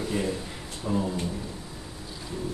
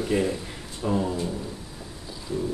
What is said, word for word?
이렇게 어, 그